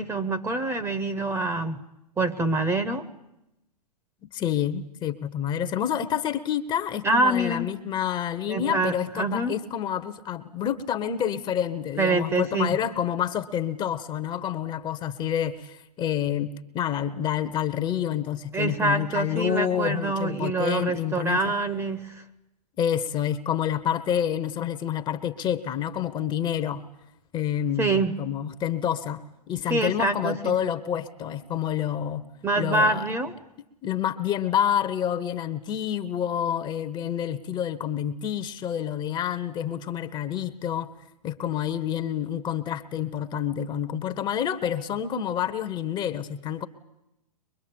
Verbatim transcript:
ido- Me acuerdo de haber ido a Puerto Madero. Sí, sí, Puerto Madero es hermoso. Está cerquita, es Ah, como de la mira, misma es línea, pero más, es, tota- ajá, es como abru- abruptamente diferente, digamos. diferente, Puerto Madero es sí. como más ostentoso, ¿no? Como una cosa así de, eh, nada, da, da al río, entonces tiene como mucha Exacto, sí, me luz, mucho acuerdo. Y lo- los impoten- imponencia. restaurantes. Eso, es como la parte, nosotros le decimos la parte cheta, ¿no? Como con dinero, em, Sí, como ostentosa. Y San sí, Telmo es exacto, como sí. todo lo opuesto, es como lo, Más lo, barrio. lo más bien barrio, bien antiguo, eh, bien del estilo del conventillo, de lo de antes, mucho mercadito. Es como ahí bien un contraste importante con, con Puerto Madero, pero son como barrios linderos, están